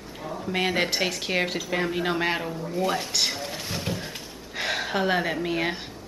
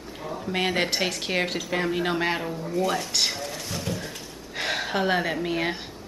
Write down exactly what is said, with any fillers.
A man that takes care of his family no matter what. I love that man.